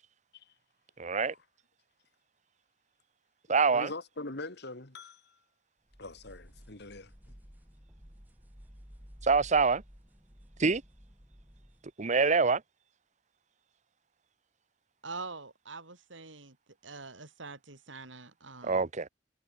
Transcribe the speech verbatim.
All right. That one. I was also going to mention. Oh, sorry. Endelea. Sawa sawa. T, umeelewa? Oh, I was saying, uh, Asante Sana. Um, Okay.